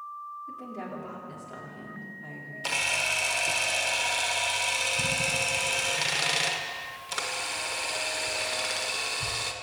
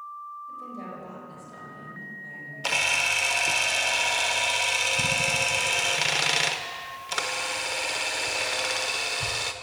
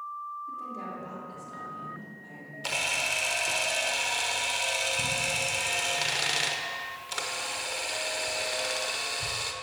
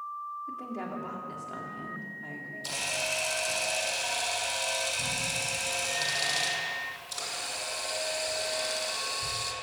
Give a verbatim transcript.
Good thing to have a botanist on hand. I agree.